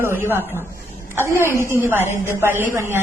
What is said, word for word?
ഒഴിവാക്കണം. അതിനു വേണ്ടിയിട്ട് ഇനി വരരുത്, പള്ളി പണിയാൻ